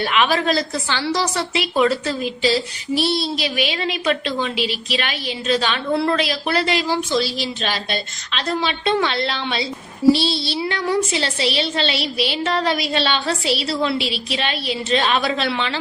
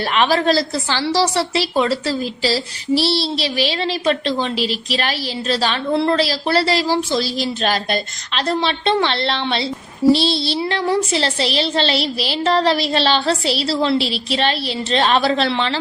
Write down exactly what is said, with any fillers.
அவர்களுக்கு சந்தோஷத்தை கொடுத்துவிட்டு நீ இங்கே வேதனைப்பட்டு கொண்டிருக்கிறாய் என்றுதான் உன்னுடைய குலதெய்வம் சொல்கின்றார்கள். அது மட்டும் அல்லாமல் நீ இன்னமும் சில செயல்களை வேண்டாதவைகளாக செய்து கொண்டிருக்கிறாய் என்று அவர்கள் மனம்